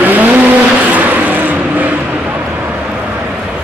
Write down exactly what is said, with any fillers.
(no speech)